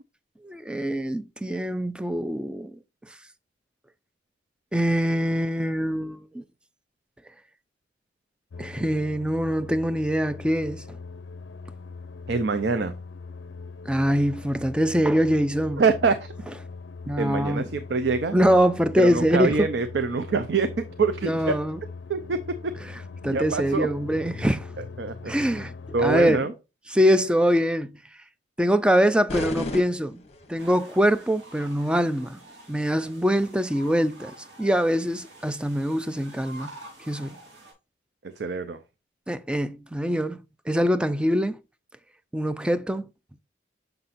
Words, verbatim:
El tiempo. Eh, eh, no, no tengo ni idea qué es. El mañana. Ay, pórtate serio, Jason. El mañana No, siempre llega, no, pero pórtate nunca serio. viene, pero nunca viene porque ya, No, ya pórtate serio, pasó. hombre. Todo A ver, bueno. sí, estuvo bien. Tengo cabeza, pero no pienso. Tengo cuerpo, pero no alma. Me das vueltas y vueltas. Y a veces hasta me usas en calma. ¿Qué soy? El cerebro. Eh, eh, no, señor. ¿Es algo tangible? ¿Un objeto?